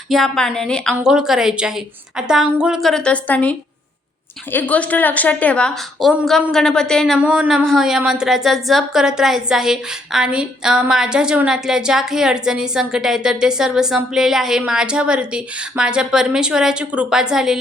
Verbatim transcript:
ह्या पाण्याने आंघोळ करायची आहे. आता आंघोळ करत असताना एक गोष्ट लक्षात ठेवा, ओम गम गणपते नमो नमः या मंत्राचा जप करत राहायचा आहे. आणि माझ्या जीवनातल्या ज्या काही अडचणी संकट आहेत तर ते सर्व संपलेले आहे. माझ्यावरती माझ्या परमेश्वराची कृपा झालेली